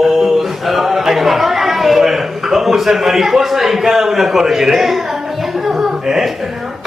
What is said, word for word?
Ahí va. Bueno, vamos a usar mariposa en cada una acorde, ¿querés? ¿Eh?